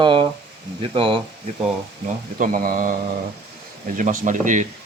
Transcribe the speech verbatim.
Dito, dito, dito, no? Ito mga medyo mas maliit.